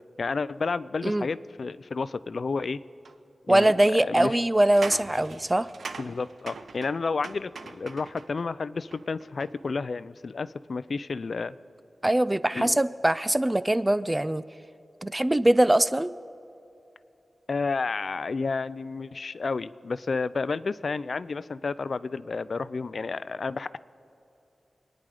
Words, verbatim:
يعني انا بلعب بلبس امم حاجات في, في الوسط اللي هو ايه، ولا يعني ضيق مش قوي ولا واسع قوي، صح؟ بالظبط. اه يعني انا لو عندي الراحه التامه هلبس سويت بانس في حياتي كلها يعني، بس للاسف ما فيش ال ايوه، بيبقى ال- حسب حسب المكان برضو يعني. انت بتحب البدل اصلا؟ آه يعني مش قوي، بس آه، ب- بلبسها يعني. عندي مثلا ثلاث اربع بدل ب- بروح بيهم يعني. انا بح-